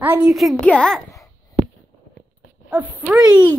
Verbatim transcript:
and you can get a free